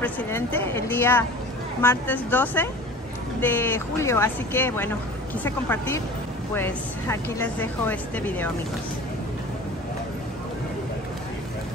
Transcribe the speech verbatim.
Presidente el día martes doce de julio, así que bueno, quise compartir, pues aquí les dejo este video, amigos.